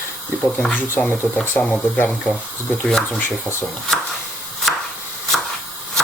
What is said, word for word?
i potem wrzucamy to tak samo do garnka z gotującą się fasolą.